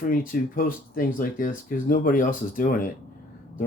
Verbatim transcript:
for me to post things like this because nobody else is doing it.